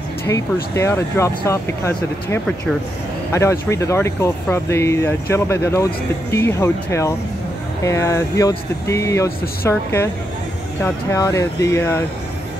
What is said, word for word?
tapers down and drops off because of the temperature. I know I was reading an article from the uh, gentleman that owns the D Hotel, and he owns the D, he owns the Circa downtown, and the uh,